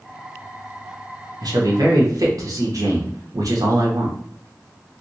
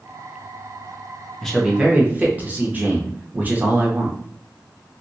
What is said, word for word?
I shall be very fit to see Jane, which is all I want.